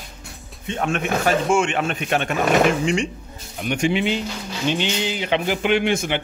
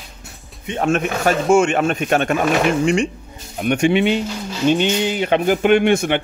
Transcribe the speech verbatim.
fii am na fi xaj boori am na fi kan kan am na fi Mimi. am na fi Mimi Mimi xam nga premier ministre nag